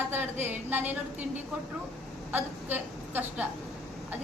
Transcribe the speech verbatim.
ಮಾತಾಡದೆ ನಾನೇನಾದ್ರು ತಿಂಡಿ ಕೊಟ್ಟರು ಅದಕ್ಕೆ ಕಷ್ಟ.